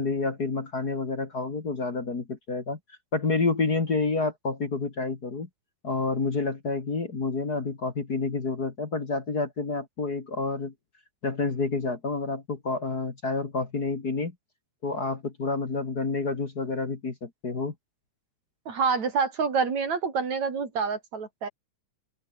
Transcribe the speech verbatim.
ले या फिर मखाने वगैरह खाओगे तो ज़्यादा बेनिफिट रहेगा। बट मेरी ओपिनियन तो यही है, आप कॉफ़ी को भी ट्राई करो। और मुझे लगता है कि मुझे ना अभी कॉफ़ी पीने की ज़रूरत है, बट जाते जाते मैं आपको एक और रेफरेंस दे के जाता हूँ। अगर आपको कॉ- अ, चाय और कॉफ़ी नहीं पीनी तो आप थोड़ा मतलब गन्ने का जूस वगैरह भी पी सकते हो। हाँ, जैसे आजकल गर्मी है ना, तो गन्ने का जूस ज्यादा अच्छा लगता है।